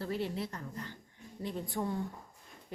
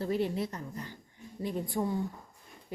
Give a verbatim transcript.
สวีเดนด้วยกันค่ะนี่เป็นส้ม